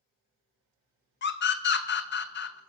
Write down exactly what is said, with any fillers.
(no speech)